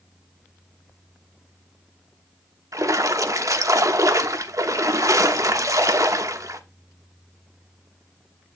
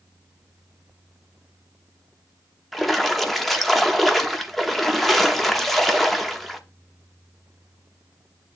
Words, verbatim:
(no speech)